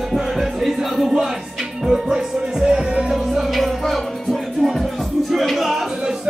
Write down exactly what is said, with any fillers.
Paradise is otherwise. Put a brace on his head and the devil's running around with the twenty-two and twenty-two.